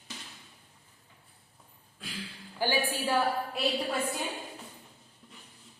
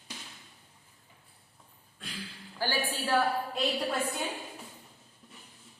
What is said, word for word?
Well, let's see the eighth question.